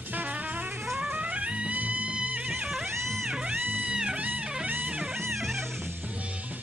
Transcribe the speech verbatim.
(no speech)